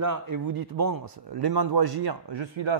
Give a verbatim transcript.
là et vous dites bon, les mains doivent agir, je suis là,